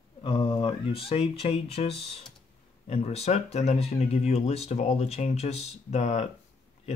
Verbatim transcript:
uh, you save changes and reset, and then it's going to give you a list of all the changes that